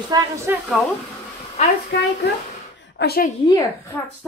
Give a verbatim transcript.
Dus daar zeg ik al, uitkijken. Als jij hier gaat staan.